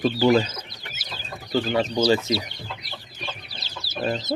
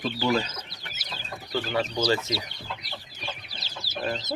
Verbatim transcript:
Тут були, тут у нас були ці